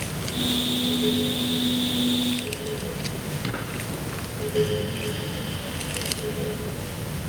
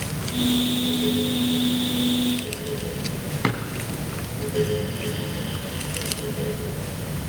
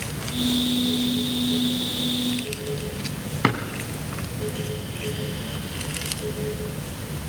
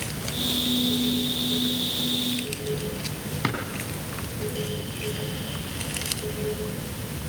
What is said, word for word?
(no speech)